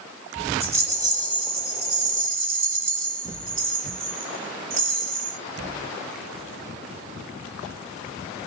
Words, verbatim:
(no speech)